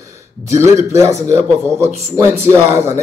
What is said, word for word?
delay the players in the airport for over twenty hours and